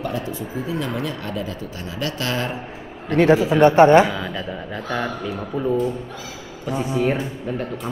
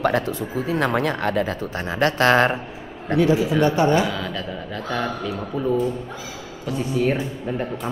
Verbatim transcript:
Pak Datuk suku itu namanya ada Datuk Tanah Datar. Datuk ini Datuk Tanah Datar ya? Nah, Datuk Tanah Datar lima puluh, pesisir, uh-huh. dan Datuk